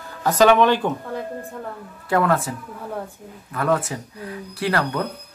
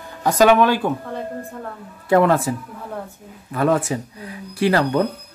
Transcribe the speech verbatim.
আসসালামু আলাইকুম। ওয়ালাইকুম সালাম। কেমন আছেন? ভালো আছি। ভালো আছেন? কি নাম বোন?